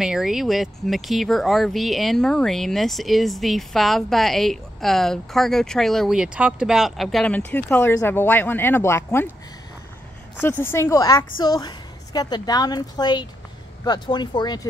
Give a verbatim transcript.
Mary with McKeever R V and Marine. This is the five by eight uh, cargo trailer we had talked about. I've got them in two colors. I have a white one and a black one. So it's a single axle. It's got the diamond plate, about twenty-four inches